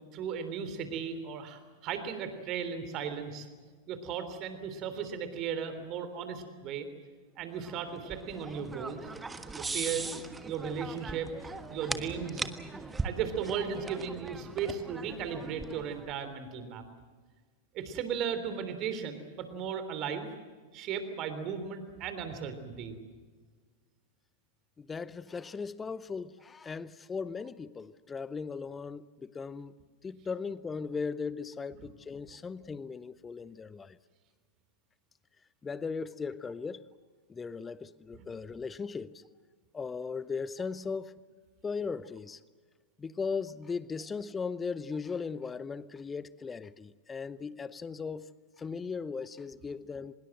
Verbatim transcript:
through a new city or hiking a trail in silence, your thoughts tend to surface in a clearer, more honest way, and you start reflecting on your goals, your fears, your relationships, your dreams, as if the world is giving you space to recalibrate your entire mental map. It's similar to meditation, but more alive, shaped by movement and uncertainty. That reflection is powerful, and for many people, traveling alone become the turning point where they decide to change something meaningful in their life. Whether it's their career, their rela- uh, relationships, or their sense of priorities. Because the distance from their usual environment creates clarity, and the absence of familiar voices give them